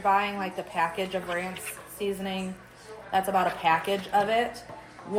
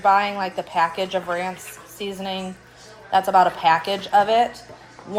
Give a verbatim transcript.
Buying like the package of ranch seasoning, that's about a package of it.